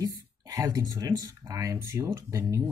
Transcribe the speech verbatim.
is health insurance. I am sure the new